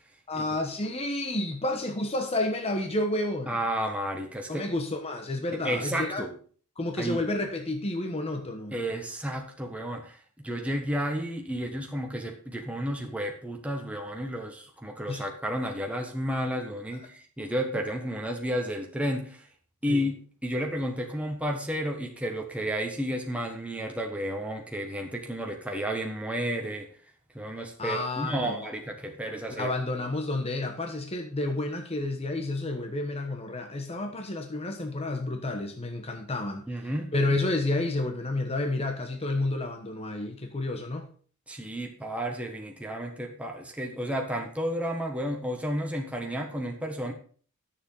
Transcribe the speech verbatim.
Ah, sí, parce, justo hasta ahí me la vi yo, huevón. Ah, marica, es No me que gustó más, es e verdad. Es llega exacto. como que se vuelve Ahí repetitivo y monótono. exacto, weón. Yo llegué ahí y ellos como que se llegó unos hijueputas, weón, y los como que los sacaron allá a las malas, weón, y, y ellos perdieron como unas vías del tren. Sí. Y, y yo le pregunté como a un parcero y que lo que de ahí sigue es más mierda, weón, que gente que uno le caía bien muere, que uno no espera. Ah, No, no. marica, qué pereza La hacer. abandonamos donde era, parce, es que de buena que desde ahí eso se vuelve mera gonorrea. Estaba, parce, las primeras temporadas brutales, me encantaban. Ujú. Pero eso desde ahí se volvió una mierda de mira, casi todo el mundo la abandonó ahí. Qué curioso, ¿no? Sí, parce, definitivamente, parce. Es que, o sea, tanto drama, weón. O sea, uno se encariñaba con un person